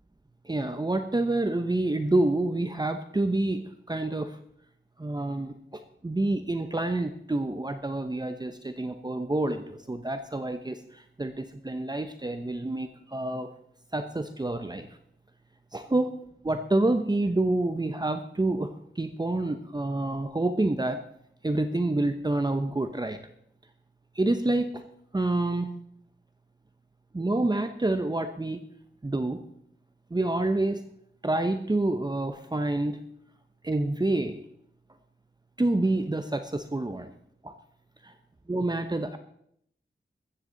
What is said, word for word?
Yeah, whatever we do, we have to be kind of um, be inclined to whatever we are just setting up our goal into. So that's how I guess the disciplined lifestyle will make a success to our life. So whatever we do, we have to keep on uh, hoping that everything will turn out good, right? It is like um, no matter what we do, we always try to uh, find a way to be the successful one. No matter the